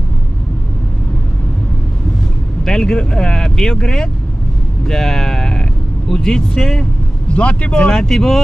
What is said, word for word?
Belgrade, uh, Beograd, the Užice, Zlatibor. Zlatibor.